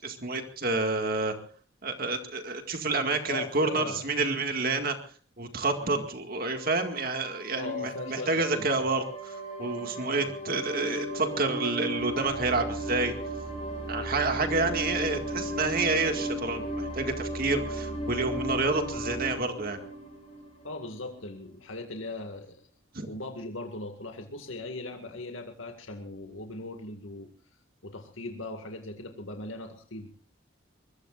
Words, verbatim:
اسمه ايه ت- آه، آه، آه، تشوف الاماكن الكورنرز، مين اللي مين اللي هنا، وتخطط و- فاهم يعني. يعني اه، مح- فهمت محتاجه قصدك. ذكاء برضه. واسمه ايه ت- ت- تفكر اللي قدامك هيلعب ازاي. يعني حاجه حاجة يعني هي تحس انها هي هي الشطرنج محتاجه تفكير، ومن الرياضه الذهنيه برضه يعني. اه بالظبط، الحاجات اللي هي، وبابجي برضه لو تلاحظ، بص هي اي لعبه اي لعبه فيها اكشن واوبن وورلد و... وتخطيط بقى وحاجات زي كده بتبقى مليانه تخطيط.